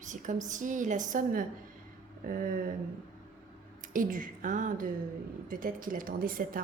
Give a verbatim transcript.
C'est comme si la somme euh, est due. Hein, peut-être qu'il attendait cet argent.